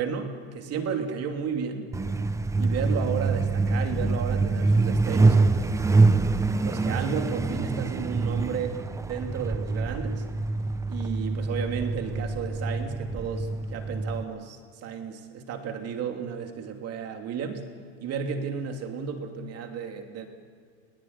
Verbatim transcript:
bueno, que siempre me cayó muy bien, y verlo ahora destacar y verlo ahora tener sus destellos, pues que Albert por fin está siendo un nombre dentro de los grandes. Y pues obviamente el caso de Sainz, que todos ya pensábamos Sainz está perdido una vez que se fue a Williams, y ver que tiene una segunda oportunidad de, de